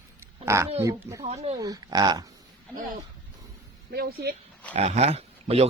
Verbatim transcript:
อ่ะมีกระท้อนหนึ่งอ่าอันนี้มะยงชิดอ่าฮะมะยง